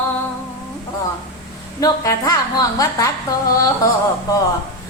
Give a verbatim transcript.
นกกระทาห้องว่าตักโตก็